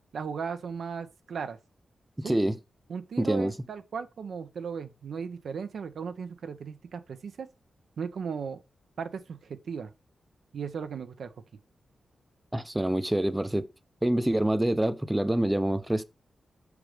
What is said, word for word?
las jugadas son más claras, ¿sí? Sí, Un tiro entiendo, es sí. tal cual como usted lo ve, no hay diferencia porque cada uno tiene sus características precisas, no hay como parte subjetiva, y eso es lo que me gusta del hockey. Ah, suena muy chévere, parce. Voy a investigar más de ese trabajo porque la verdad me llamó res-